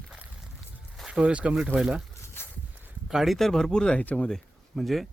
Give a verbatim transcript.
Storage complete व्हायला. काडी तर भरपूर आहे ह्याच्यामध्ये, म्हणजे